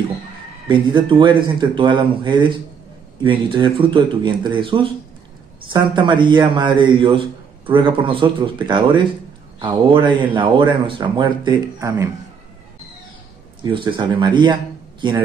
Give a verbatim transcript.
Bendita tú eres entre todas las mujeres, y bendito es el fruto de tu vientre, Jesús. Santa María, Madre de Dios, ruega por nosotros pecadores, ahora y en la hora de nuestra muerte. Amén. Dios te salve María, llena